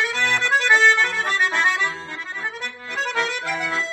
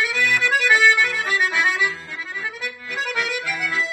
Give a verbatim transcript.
(no speech)